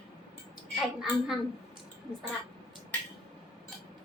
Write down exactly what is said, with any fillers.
Kahit maanghang. Masarap.